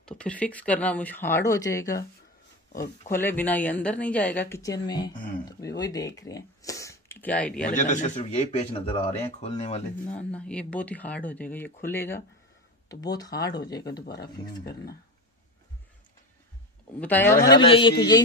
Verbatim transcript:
तो फिर फिक्स करना मुझे हार्ड हो जाएगा और खोले बिना ये अंदर नहीं जाएगा किचन में। तो भी वही देख रहे हैं क्या आइडिया। मुझे तो सिर्फ यही पेच नजर आ रहे हैं खोलने वाले। ना ना ये बहुत ही हार्ड हो जाएगा, ये खुलेगा तो बहुत हार्ड हो जाएगा दोबारा फिक्स करना। बताया उन्होंने भी यही यही